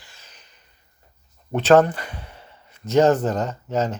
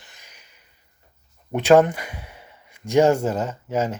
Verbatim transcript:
Uçan cihazlara, yani